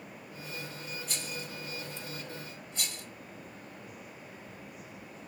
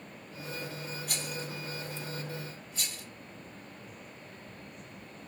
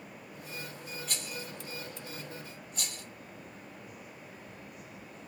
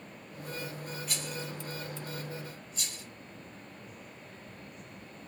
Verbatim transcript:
(no speech)